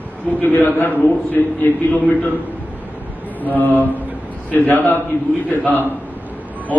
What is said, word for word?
क्योंकि मेरा घर रोड से एक किलोमीटर से ज्यादा की दूरी पे था